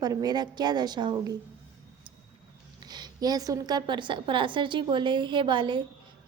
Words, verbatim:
पर मेरा क्या दशा होगी। यह सुनकर पराशर जी बोले, हे बाले,